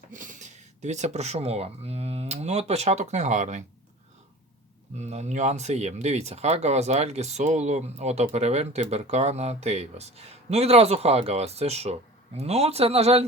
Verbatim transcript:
Дивіться, про що мова. Ну, от початок не гарний. Нюанси є. Дивіться, Хагавас, Альгіс, Соло, Ото перевернутий, Беркана, Тейвас. Ну, відразу Хагавас, це що? Ну, це, на жаль,